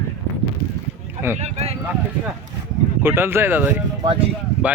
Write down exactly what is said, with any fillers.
कुठलचा आहे दादा?